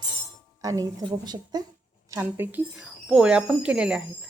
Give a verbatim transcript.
आणि इथं बघू शकता छानपैकी पोळ्या पण केलेल्या आहेत.